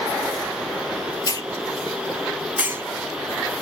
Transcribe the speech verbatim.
(no speech)